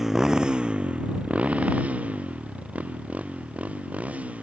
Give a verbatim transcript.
(no speech)